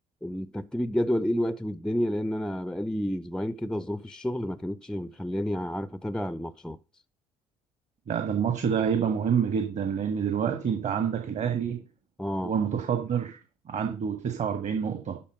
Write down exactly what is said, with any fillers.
ترتيب الجدول ايه الوقت والدنيا، لان انا بقالي اسبوعين كده ظروف الشغل ما كانتش مخلاني عارف اتابع الماتشات. لا، ده الماتش ده هيبقى مهم جدا، لان دلوقتي انت عندك الاهلي هو اه. المتصدر، عنده تسعة وأربعين نقطة.